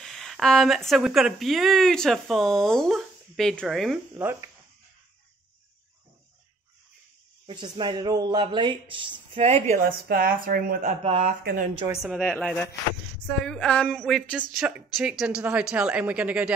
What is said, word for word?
Um, so we've got a beautiful bedroom, look, which has made it all lovely. Fabulous bathroom with a bath. Going to enjoy some of that later. So um, we've just ch checked into the hotel and we're going to go down